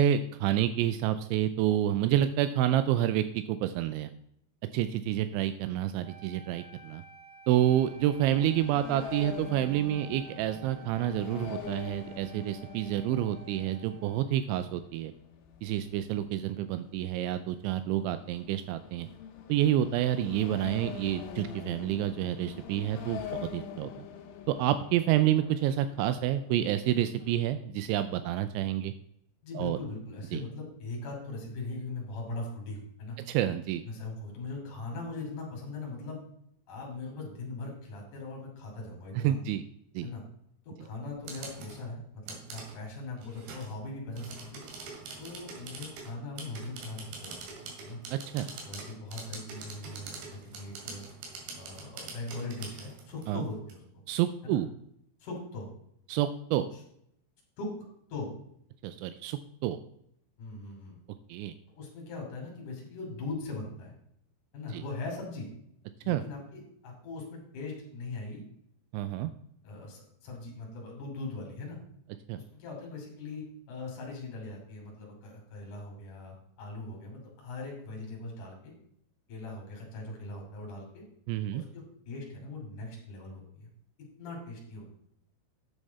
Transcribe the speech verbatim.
है खाने के हिसाब से तो मुझे लगता है खाना तो हर व्यक्ति को पसंद है। अच्छी-अच्छी चीज़ें ट्राई करना, सारी चीज़ें ट्राई करना। तो जो फैमिली की बात आती है तो फैमिली में एक ऐसा खाना ज़रूर होता है, ऐसी रेसिपी ज़रूर होती है जो बहुत ही ख़ास होती है। किसी स्पेशल ओकेज़न पे बनती है या दो चार लोग आते हैं, गेस्ट आते हैं। तो यही होता है यार ये बनाएँ, ये चूँकि फैमिली का जो है रेसिपी है तो बहुत ही अच्छा होता है। तो आपके फैमिली में कुछ ऐसा ख़ास है, कोई ऐसी रेसिपी है जिसे आप बताना चाहेंगे? जी, और बिल्कुल, बिल्कुल। ऐसे जी। मतलब एक आध तो रेसिपी नहीं है क्योंकि मैं बहुत बड़ा फूडी हूँ, है ना? अच्छा, जी। मैं सेवन फूड तो मुझे खाना मुझे इतना पसंद है ना मतलब आप मेरे को बस दिन भर खिलाते रहो और मैं खाता जाऊँगा इतना, जी, जी, है ना? तो जी। खाना तो मेरा पेशा है मतलब आप पैशन आप बोल सकते हो, हॉबी भी पैसा सब कुछ है। तो मुझे खाना में होटल का खाना बहुत पसंद है, है ना? अच्छा, और ऐसी बहुत सारी चीज़ें हैं जैसे कि एक अ, बेंगोलियन डिश है, हाँ। शुक्तो बोलते हैं उसको, है सुक्तू, ना? शुक्तो, सोक्तो, शु शुक्तो। अच्छा सॉरी सुक्तो, हुँ, हुँ, हुँ। ओके, तो उसमें क्या होता है ना कि बेसिकली वो दूध से बनता है, है ना? जी। वो है सब्ज़ी, अच्छा, लेकिन आपकी आपको उसमें टेस्ट नहीं आएगी हाँ, हाँ, अ, स सब्ज़ी मतलब दूध दूध वाली, है ना? अच्छा, उसमें क्या होता है बेसिकली अ, सारी चीज़ें डाली जाती हैं मतलब क करेला हो गया, आलू हो गया, मतलब हर एक वेजिटेबल्स डाल के, केला हो गया, कच्चा जो केला होता है वो डाल के हुँ, और हुँ, उसकी जो टेस्ट है ना वो नेक्स्ट लेवल होती है। इतना टेस्टी होता है।